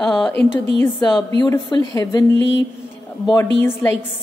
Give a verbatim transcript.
uh, into these uh, beautiful heavenly bodies like